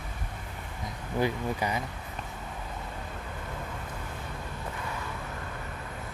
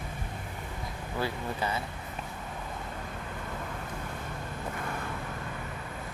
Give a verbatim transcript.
nuôi nuôi cá này.